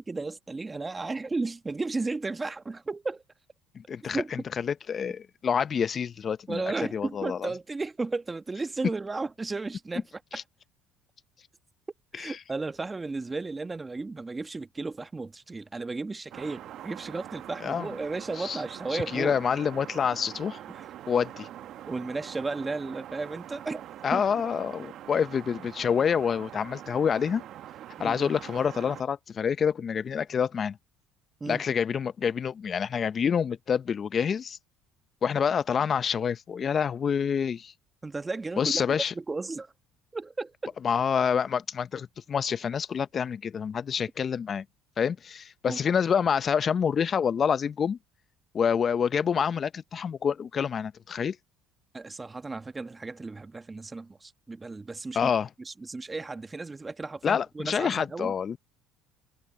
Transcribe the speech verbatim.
كده يا اسطى ليه؟ انا عارف ما تجيبش سيره الفحم. انت انت خ... انت خليت آه، لعابي يسيل دلوقتي من ولا الاكله دي، والله ما انت العظيم. قلت لي ما انت ما تقوليش سيره الفحم عشان مش نافع. انا الفحم بالنسبه لي، لان انا بجيب ما بجيبش بالكيلو فحم وبتشتغل، انا بجيب الشكاير، ما بجيبش كافه الفحم اه، فوق يا باشا، بطلع الشوايه شكيرة يا فوق. معلم، واطلع على السطوح وودي. والمنشه بقى اللي هي اللي فاهم انت. اه، واقف بال- بال- بالشوايه و- واتعمال تهوي عليها. انا عايز اقول لك، في مره طلعنا طلعت سفريه كده، كنا جايبين الاكل دوت معانا. مم. الاكل جايبينه جايبينه يعني احنا جايبينه متبل وجاهز، واحنا بقى طلعنا على الشوايه فوق، يا لهوي. انت هتلاقي الجيران بص كلها يا باشا، بتاكلكوا اصلا. ما ما, ما, ما انت كنت في مصر، فالناس كلها بتعمل كده، فمحدش هيتكلم معاك، فاهم. بس في ناس بقى مع شموا الريحه، والله العظيم جم و- و- وجابوا معاهم الاكل بتاعهم وكل- وكلوا معانا، انت متخيل. صراحة على فكرة من الحاجات اللي بحبها في الناس هنا في مصر بيبقى ال- بس مش اه، مش بس مش أي حد، في ناس بتبقى كده حرفيا لا لا، مش وناس اي عسل حد، قوي. اه.